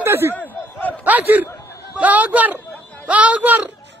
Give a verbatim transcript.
اكبر الله اكبر الله اكبر